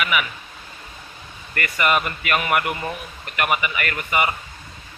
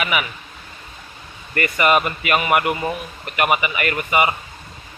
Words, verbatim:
Kanan, Desa Bentiang Madomong, Kecamatan Air Besar,